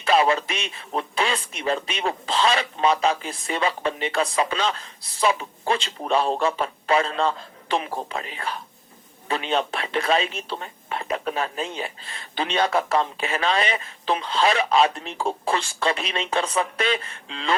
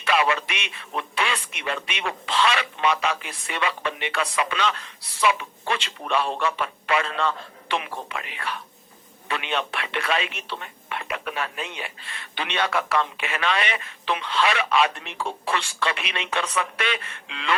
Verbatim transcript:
का वर्दी, वो देश की वर्दी, वो भारत माता के सेवक बनने का सपना, सब कुछ पूरा होगा, पर पढ़ना तुमको पड़ेगा। दुनिया भटकाएगी, तुम्हें भटकना नहीं है। दुनिया का काम कहना है, तुम हर आदमी को खुश कभी नहीं कर सकते।